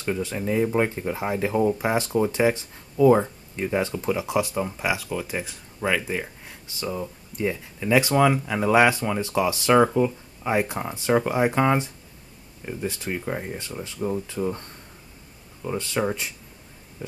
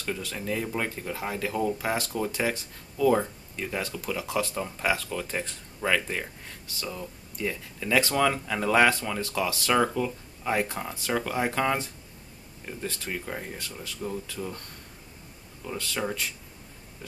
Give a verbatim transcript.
could just enable it. You could hide the whole passcode text, or you guys could put a custom passcode text right there. So yeah, the next one and the last one is called circle icons. Circle icons is this tweak right here. So let's go to go to search.